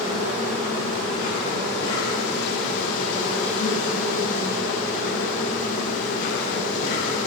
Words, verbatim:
(no speech)